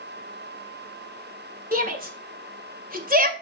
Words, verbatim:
Damn it! Damn